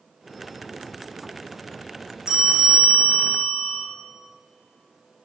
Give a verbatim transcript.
(no speech)